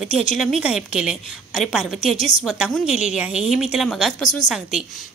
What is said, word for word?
पार्वती आजीला मी गायब केलं आहे. अरे पार्वती आजी स्वतःहून गेलेली आहे, हे मी तिला मगाचपासून सांगते.